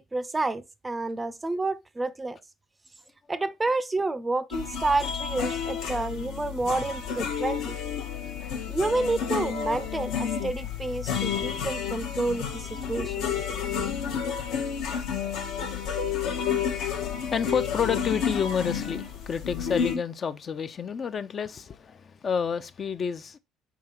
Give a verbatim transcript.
precise, and uh, somewhat ruthless. It appears your walking style triggers its uh, humor modern to the twenties. You may need to maintain a steady pace to regain control of the situation. Enforce productivity humorously. Critics elegance observation. You know, relentless uh, speed is